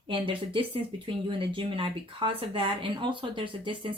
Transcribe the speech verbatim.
and there's a distance between you and the Gemini because of that. And also there's a distance